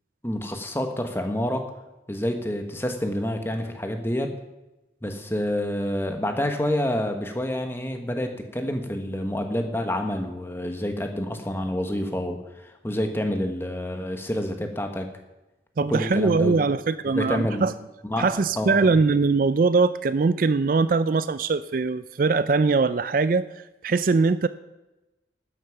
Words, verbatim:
متخصصة أكتر في عمارة، إزاي ت- تسيستم دماغك يعني في الحاجات ديت. بس آه، بعدها شوية بشوية يعني إيه بدأت تتكلم في المقابلات بقى العمل، وإزاي تقدم أصلا على وظيفة و- وإزاي تعمل ال- السيرة الذاتية بتاعتك، طب ده كل حلو الكلام ده، قوي على فكرة. وإزاي أنا تعمل حاسس مع حاسس فعلا آه إن الموضوع دوت كان ممكن إن هو تاخده مثلا في ش- في فرقة تانية ولا حاجة، بحيث إن أنت